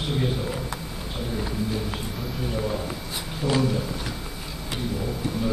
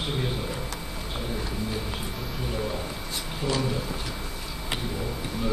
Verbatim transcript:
속에서 자료를 준비해 주신 선생님과 수원자 그리고 오늘